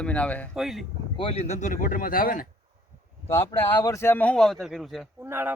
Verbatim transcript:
જમીન આવે છે કોયલી કોયલી ધંધોરી બોર્ડર માં આવે ને તો આપણે આ વર્ષે આમાં શું વાવેતર કર્યું છે ઉનાળા